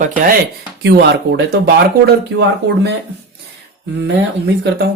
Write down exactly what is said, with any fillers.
क्या है, Q R code है। तो बार कोड और क्यू आर कोड में मैं उम्मीद करता हूं